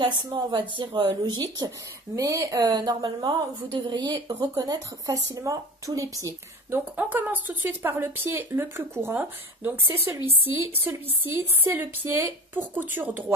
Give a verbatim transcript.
classement, on va dire, euh, logique, mais euh, normalement, vous devriez reconnaître facilement tous les pieds. Donc, on commence tout de suite par le pied le plus courant. Donc, c'est celui-ci. Celui-ci, c'est le pied pour couture droite.